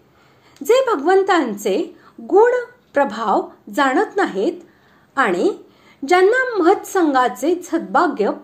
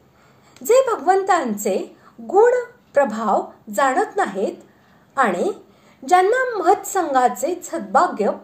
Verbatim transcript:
जे भगवंतांचे गुण प्रभाव जाणत नाहीत आणि ज्यांना महत्संगाचे सद्भाग्य